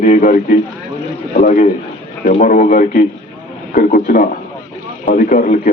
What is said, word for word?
గారికి అలాగే ఎంఆర్ఓ గారికి ఇక్కడికి వచ్చిన అధికారులకి